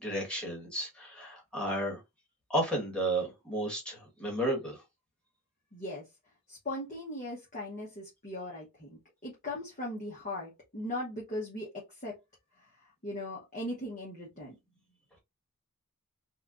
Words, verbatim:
directions are often the most memorable. Yes, spontaneous kindness is pure, I think. It comes from the heart, not because we accept, you know, anything in return.